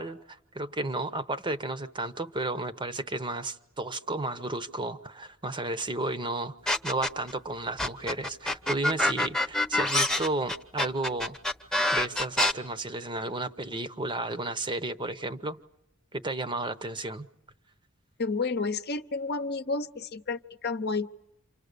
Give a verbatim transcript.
Creo que no, aparte de que no sé tanto, pero me parece que es más tosco, más brusco, más agresivo y no, no va tanto con las mujeres. Tú dime si, si has visto algo de estas artes marciales en alguna película, alguna serie, por ejemplo, que te ha llamado la atención. Eh, Bueno, es que tengo amigos que sí practican Muay Thai